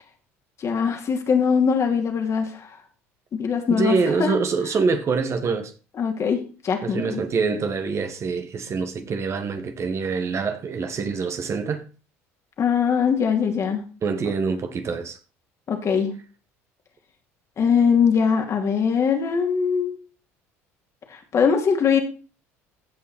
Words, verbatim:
Ya, sí es que no, no la vi, la verdad. Vi las nuevas. Sí, son, son- son mejores las nuevas. Ok, ya, Las primeras entonces. mantienen todavía ese, ese no sé qué de Batman que tenía en, la, en las series de los sesenta. Ah, ya, ya, ya. O- Mantienen un poquito de eso. ok. Em, ya, a ver. em, Podemos incluir